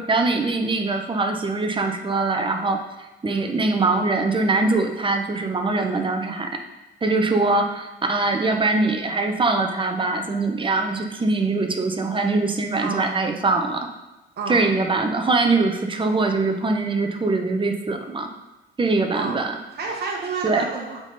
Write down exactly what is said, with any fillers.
然后那那那个富豪的媳妇就上车了，然后那个那个盲人就是男主，他就是盲人嘛，当时还他就说啊，要不然你还是放了他吧，怎么怎么样，就替那个女主求情。后来女主心软，就把他给放了。哦、这是一个版本。后来女主出车祸，就是碰见那个兔子就累死了嘛，这是一个版本。哦、还有还有另外一个版本吗？